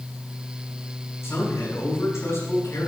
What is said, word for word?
Some had over-trustful character.